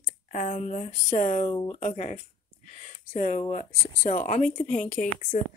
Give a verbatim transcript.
Um, so, okay. So, so I'll make the pancakes.